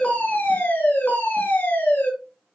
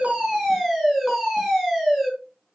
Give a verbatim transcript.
(no speech)